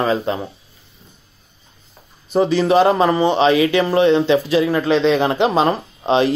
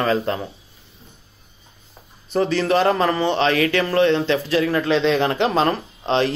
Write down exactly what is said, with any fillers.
వెళ్తాము. సో దీని ద్వారా మనము ఆ ఏటీఎంలో ఏదైనా థెఫ్ట్ జరిగినట్లయితే కనుక మనం